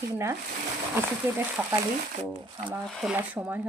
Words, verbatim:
ঠিক না, এসেছি এটা সকালেই, তো আমার খোলার সময়